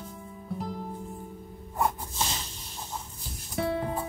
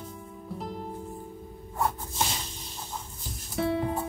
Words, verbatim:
(no speech)